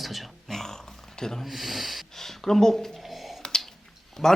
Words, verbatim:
서죠. 네, 대단합니다. 그럼 뭐